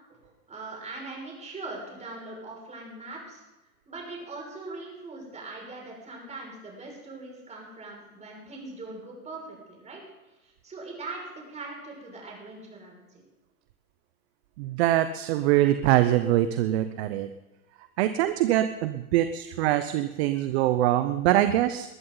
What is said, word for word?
Uh, and I make sure to download offline maps. But it also reinforced the idea that sometimes the best stories come from when things don't go perfectly, right? So it adds the character to the adventure, I would say. That's a really positive way to look at it. I tend to get a bit stressed when things go wrong, but I guess